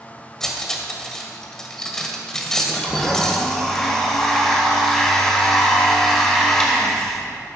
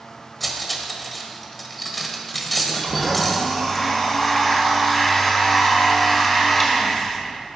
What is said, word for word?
(no speech)